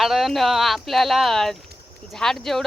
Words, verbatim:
कारण आपल्याला झाड जेवढं